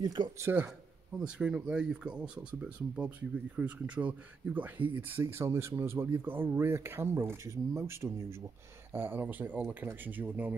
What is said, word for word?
You've got uh, on the screen up there, you've got all sorts of bits and bobs. You've got your cruise control. You've got heated seats on this one as well. You've got a rear camera, which is most unusual, uh, and obviously all the connections you would normally